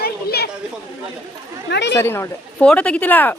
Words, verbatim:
ಸರಿ ನೋಡ್ರಿ ಫೋಟೋ ತೆಗಿತಿಲ್ಲ